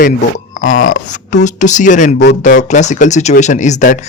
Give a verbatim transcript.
rainbow. Uh, to, to see a rainbow, the classical situation is that